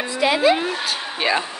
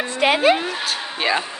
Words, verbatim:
Stab it? Yeah.